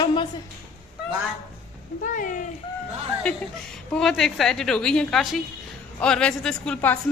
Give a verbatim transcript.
अम्मा से bye bye बहुत एक्साइटेड हो गई है काशी। और वैसे तो स्कूल पास